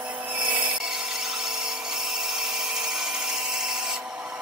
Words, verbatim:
(no speech)